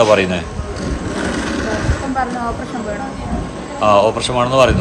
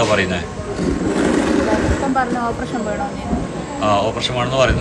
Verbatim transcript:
പറയുന്നത്? ആ ഓപ്പറേഷൻ വേണമെന്ന് പറയുന്നു.